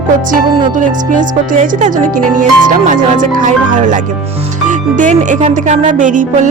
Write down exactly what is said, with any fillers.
করছি এবং নতুন এক্সপিরিয়েন্স করতে চাইছি, তার জন্য কিনে নিয়ে এসেছিলাম, মাঝে মাঝে খাই, ভালো লাগে। দেন এখান থেকে আমরা বেরিয়ে পড়লাম।